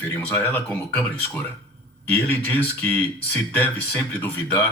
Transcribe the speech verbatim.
Referimos a ela como câmara escura. E ele diz que se deve sempre duvidar